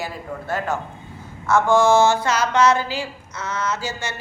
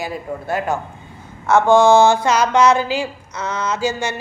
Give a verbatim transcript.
ഇട്ട് കൊടുത്തത് കേട്ടോ. അപ്പോൾ സാമ്പാറിന് ആദ്യം തന്നെ